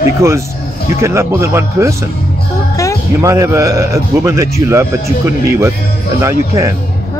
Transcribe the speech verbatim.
because you can love more than one person. Okay. You might have a, a woman that you love but you couldn't be with, and now you can.